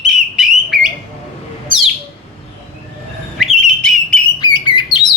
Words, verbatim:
(no speech)